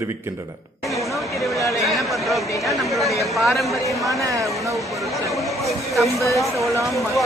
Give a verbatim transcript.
தெரிவிக்கின்றனர். உணவு திருவிழாவில் என்ன பண்றோம் அப்படின்னா, நம்மளுடைய பாரம்பரியமான உணவுப் பொருட்கள் கம்பு, சோளம்,